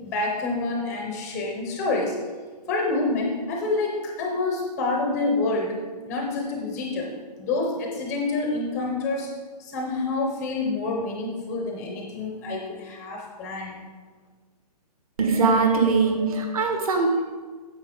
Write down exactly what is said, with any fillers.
backgammon, and sharing stories. For a moment, I felt like I was part of their world, not just a visitor. Those accidental encounters somehow feel more meaningful than anything I could have planned. Exactly. And some